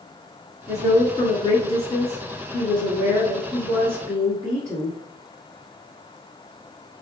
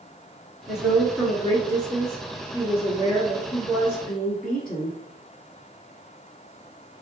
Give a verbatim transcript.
As though from a great distance he was aware that he was being beaten.